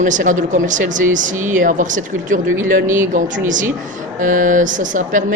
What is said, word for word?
On essaiera de le commercialiser ici et avoir cette culture de e-learning en Tunisie. Euh, ça, ça permet